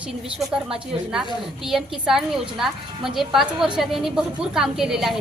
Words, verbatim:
विश्वकर्माची योजना, P M किसान योजना म्हणजे पाच वर्षात यांनी भरपूर काम केलेले आहे।